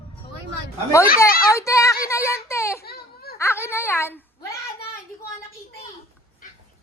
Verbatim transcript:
Oy, te! Oy, te! Akin na yan, te! Akin na yan! Wala na! Hindi ko nga nakita eh!